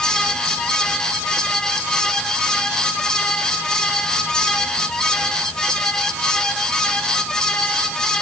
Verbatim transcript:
(no speech)